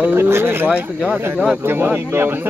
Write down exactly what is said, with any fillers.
Ừ, rồi, suốt gió, suốt gió.